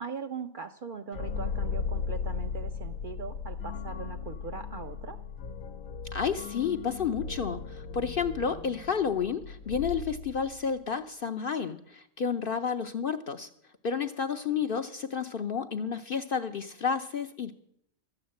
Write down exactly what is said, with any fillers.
¿Hay algún caso donde un ritual cambió completamente de sentido al pasar de una cultura a otra? Ay, sí, pasa mucho. Por ejemplo, el Halloween viene del festival celta Samhain, que honraba a los muertos, pero en Estados Unidos se transformó en una fiesta de disfraces y